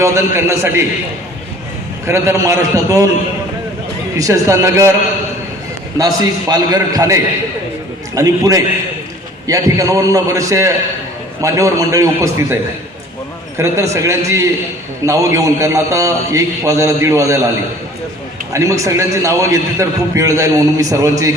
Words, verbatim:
अभिवादन करण्यासाठी खरं तर महाराष्ट्रातून विशेषतः नगर, नाशिक, पालघर, ठाणे आणि पुणे या ठिकाणावरून बरेचसे मान्यवर मंडळी उपस्थित आहेत। खरं तर सगळ्यांची नावं घेऊन, कारण आता एक वाजायला दीड वाजायला आली आणि मग सगळ्यांची नावं घेतली तर खूप वेळ जाईल, म्हणून मी सर्वांची